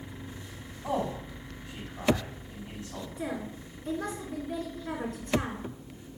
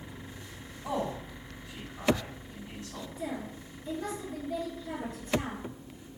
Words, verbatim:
Oh, she cried in insult. Still, it must have been very clever to tell.